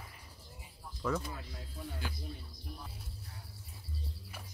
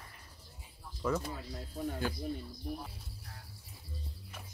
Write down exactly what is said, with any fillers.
Polo?